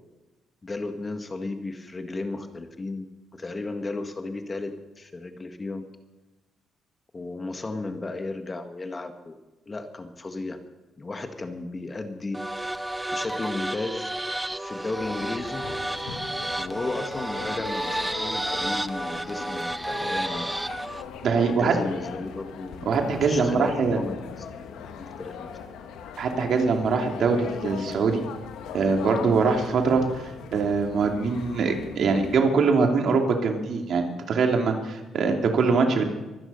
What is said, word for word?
جاله اتنين صليبي في رجلين مختلفين، وتقريبا جاله صليبي تالت في رجل فيهم، ومصمم بقى يرجع ويلعب. لا كان فظيع، واحد كان بيأدي بشكل ممتاز في الدوري الإنجليزي، وهو أصلا راجع من الإصابات جسمه تعبان. ده حقيقي. وحتى وحتى حجاز لما راح حتى حجاز لما راح الدوري السعودي آه، برضه هو راح في فترة آه، مهاجمين، يعني جابوا كل مهاجمين أوروبا الجامدين. يعني تتخيل لما آه، أنت كل ماتش بت-